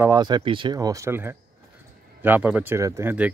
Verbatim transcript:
आवाज़ है, पीछे हॉस्टल है जहाँ पर बच्चे रहते हैं। देख